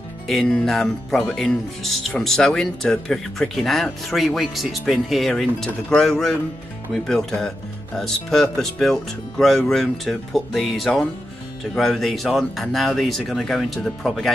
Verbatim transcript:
in um, in from sowing to pricking out. Three weeks it's been here into the grow room. We built a, a purpose-built grow room to put these on, to grow these on, and now these are going to go into the propagation